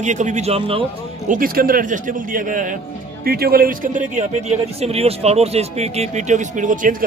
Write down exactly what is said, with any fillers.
ये कभी भी जाम ना हो, वो किसके अंदर एडजस्टेबल दिया गया है, पीटीओ का लेवल इसके अंदर एक यहाँ पे दिया गया जिससे हम रिवर्स फॉरवर्ड से पीटीओ की स्पीड को चेंज